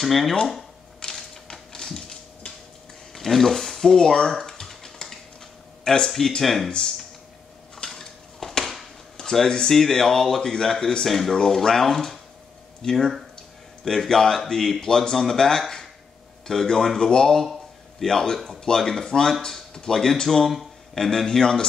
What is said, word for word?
manual. And the four S P tens. So as you see, they all look exactly the same. They're a little round here. They've got the plugs on the back to go into the wall, the outlet plug in the front to plug into them, and then here on the